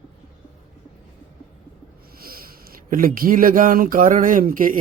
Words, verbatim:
એટલે ઘી લગાવવાનું કારણ એમ કે